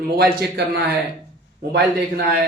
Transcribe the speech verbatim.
mobile check करना है, mobile देखना है,